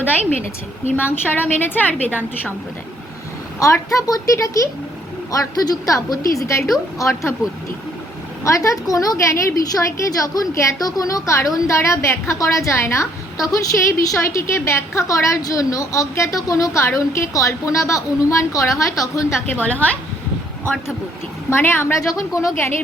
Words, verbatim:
সম্প্রদায় মেনেছে, মীমাংসারা মেনেছে আর বেদান্ত সম্প্রদায়। অর্থাপত্তিটা কি? অর্থযুক্ত আপত্তি ইজ ইকুয়াল টু অর্থাপত্তি, অর্থাৎ কোনো জ্ঞানের বিষয়কে যখন জ্ঞাত কোনো কারণ দ্বারা ব্যাখ্যা করা যায় না, তখন সেই বিষয়টিকে ব্যাখ্যা করার জন্য অজ্ঞাত কোনো কারণকে কল্পনা বা অনুমান করা হয়, তখন তাকে বলা হয় অর্থাপত্তি। মানে আমরা যখন কোনো জ্ঞানের